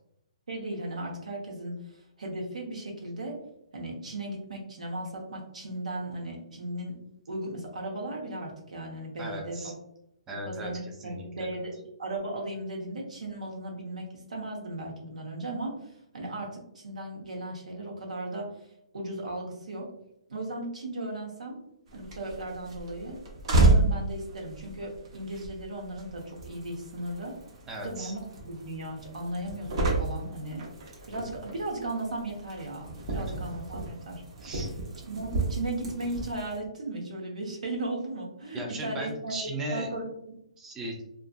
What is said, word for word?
Şey değil, hani artık herkesin hedefi bir şekilde hani Çin'e gitmek, Çin'e mal satmak, Çin'den hani Çin'in uygun, mesela arabalar bile artık, yani hani B Y D Evet. Evet evet, pazarına gitmek, kesinlikle. B Y D araba alayım dediğinde Çin malına binmek istemezdim belki bundan önce, ama hani artık Çin'den gelen şeyler o kadar da ucuz algısı yok. O yüzden bir Çince öğrensem, hani bu sebeplerden dolayı sanırım ben de isterim. Çünkü İngilizceleri onların da çok iyi değil, sınırlı. Bir de Evet. bambaşka bir dünya, anlayamıyorsun falan hani. Birazcık, birazcık anlasam yeter ya. Birazcık anlasam yeter. Çin'e Çin'e gitmeyi hiç hayal ettin mi? Hiç öyle bir şeyin oldu mu? Ya Bir şöyle, tane ben eski Çin'e, pasaport.